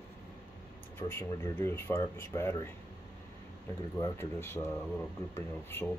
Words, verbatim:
First thing we're going to do is fire up this battery. I'm going to go after this uh, little grouping of soldiers.